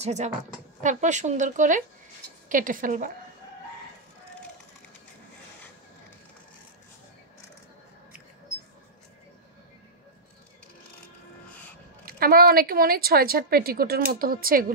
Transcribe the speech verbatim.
মুছে যাবা, তারপর সুন্দর করে কেটে ফেলবা। আমরা অনেকে মনে ছয় ছাট পেটিকোটের মতো হচ্ছে এগুলো।